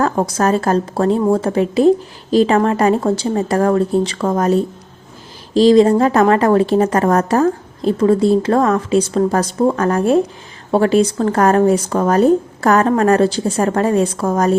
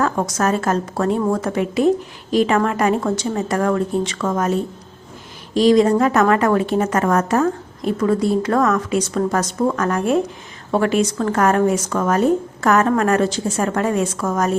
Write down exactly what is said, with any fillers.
ఒకసారి కలుపుకొని మూత పెట్టి ఈ టమాటాని కొంచెం మెత్తగా ఉడికించుకోవాలి. ఈ విధంగా టమాటా ఉడికిన తర్వాత ఇప్పుడు దీంట్లో హాఫ్ టీ స్పూన్ పసుపు అలాగే ఒక టీ స్పూన్ కారం వేసుకోవాలి. కారం మన రుచికి సరిపడా వేసుకోవాలి.